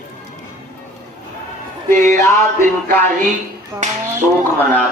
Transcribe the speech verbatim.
तेरह दिन का ही शोक मनाते